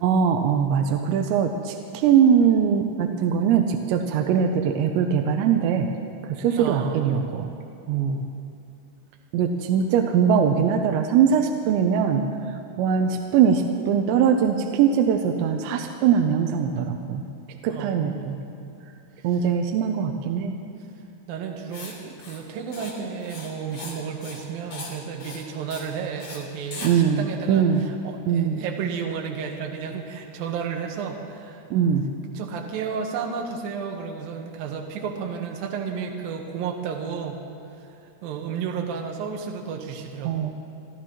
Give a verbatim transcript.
어 어 맞아. 그래서 치킨 같은 거는 직접 자기네들이 앱을 개발한대, 그 수수료 어. 아끼려고. 어. 근데 진짜 금방 오긴 하더라. 삼사십 분이면 뭐 한 십 분, 이십 분 떨어진 치킨집에서도 한 사십 분 안에 항상 오더라고. 피크 타임에도. 어. 경쟁이 심한 것 같긴 해. 나는 주로 그 퇴근할 때 뭐 음식 먹을 거 있으면 그래서 미리 전화를 해. 거기 음 식당에다가 음 어 애 앱을 음. 이용하는 게 아니라 그냥 전화를 해서 음. "저 갈게요. 삶아 주세요." 그러고선 가서 픽업하면은 사장님이 그 고맙다고 어 음료라도 하나 서비스로 더 주시더라고. 어.